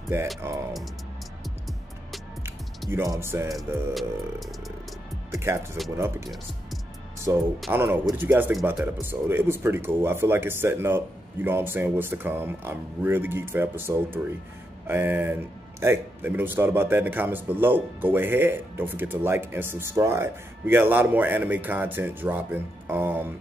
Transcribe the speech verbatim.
that, um, you know what I'm saying, the, the captains that went up against. So, I don't know. What did you guys think about that episode? It was pretty cool. I feel like it's setting up, you know what I'm saying, what's to come. I'm really geeked for episode three. And, hey, let me know what you thought about that in the comments below. Go ahead. Don't forget to like and subscribe. We got a lot of more anime content dropping. Um,